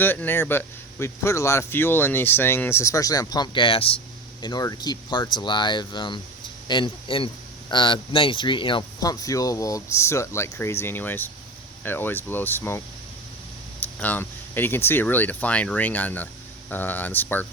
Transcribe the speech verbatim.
soot in there, but we put a lot of fuel in these things, especially on pump gas, in order to keep parts alive. Um, and in uh, ninety-three, you know, pump fuel will soot like crazy anyways. It always blows smoke. Um, and you can see a really defined ring on the uh, on the spark